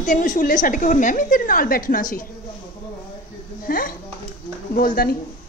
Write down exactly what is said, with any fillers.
तेनू छूले छड्ड के होर मैं भी तेरे नाल बैठना सी हैं बोलदा नहीं।